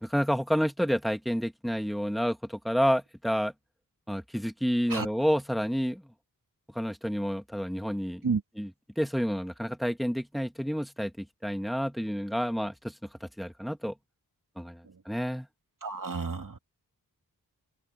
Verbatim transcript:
なかなか他の人では体験できないようなことから得た、まあ、気づきなはどをさらに他の人にも、ただ日本にうん。いいて、そういうのをなかなか体験できない人にも伝えていきたいなというのが、まあ、一つの形であるかなと考えなんですかね。ああ。